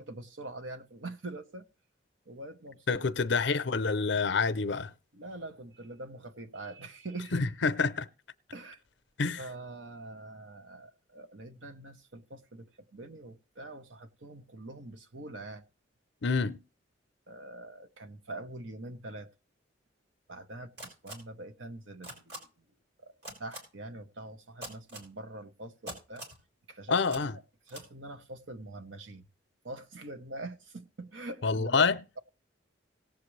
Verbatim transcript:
كنت بالسرعة دي يعني في المدرسة، وبقيت مبسوط. كنت الدحيح ولا العادي بقى؟ لا لا، كنت اللي دمه خفيف عادي. ف لقيت بقى الناس في الفصل بتحبني وبتاع، وصاحبتهم كلهم بسهولة يعني. امم. كان في أول يومين ثلاثة. بعدها بأسبوعين بقى بقيت أنزل ال- تحت يعني وبتاع، وصاحب ناس من بره الفصل وبتاع. اكتشفت اه اه. اكتشفت إن أنا في فصل المهمشين، فصل الناس اللي هو والله.